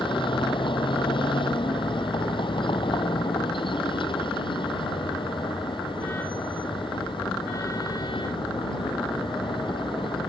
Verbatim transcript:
(no speech)